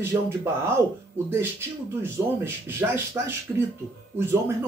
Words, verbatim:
religião de Baal, o destino dos homens já está escrito. Os homens não